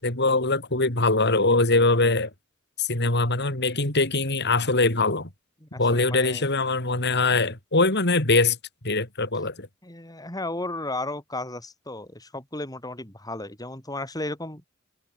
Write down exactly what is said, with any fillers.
দেখবো ওগুলো খুবই ভালো। আর ও যেভাবে সিনেমা মানে ওর মেকিং টেকিং আসলেই ভালো। আসলে বলিউডের মানে হিসেবে আমার মনে হয় ওই মানে বেস্ট ডিরেক্টর বলা যায়। এ, হ্যাঁ, ওর আরো কাজ আছে তো, সবগুলোই মোটামুটি ভালোই। যেমন তোমার আসলে এরকম